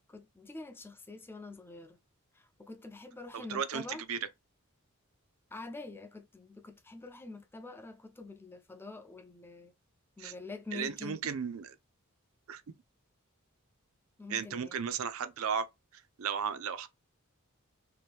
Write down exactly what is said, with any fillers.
كنت دي كانت شخصيتي وانا صغيرة، وكنت بحب اروح طب دلوقتي وانت المكتبة. كبيرة؟ عادية، كنت كنت بحب اروح المكتبة اقرا كتب الفضاء والمجلات يعني انت ميكي. ممكن يعني انت ممكن ايه؟ ممكن مثلا حد لو عم... لو عم... لو